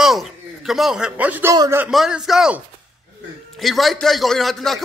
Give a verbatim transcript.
Oh, come on. What you doing, money? Let's go. He right there. You go. You don't have to knock him.